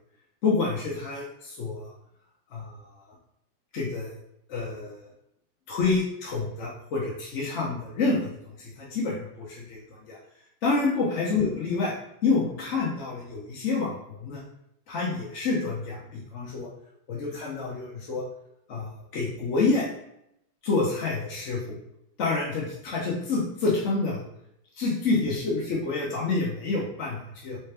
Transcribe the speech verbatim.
不管是它所，啊，这个，呃，推崇的或者提倡的任何的东西，它基本上都是这个庄家。当然不排除有个例外，因为我们看到了有一些网红呢，他也是专家。比方说，我就看到就是说，啊，给国宴做菜的师傅，当然这他是自自称的，具具体是不是国宴咱们也没有办法去